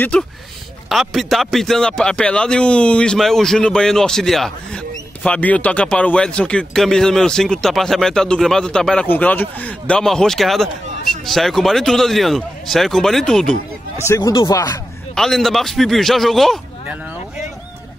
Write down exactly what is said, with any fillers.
Tá apitando a pelada e o Ismael, o Júnior Baiano auxiliar. Fabinho toca para o Edson, que camisa número cinco, tá passa a metade do gramado, tabela com o Cláudio, dá uma rosca errada, sai com bola em tudo, Adriano. Sai com bola em tudo. Segundo o V A R, além da Marcos Pipinho, já jogou? Ainda não.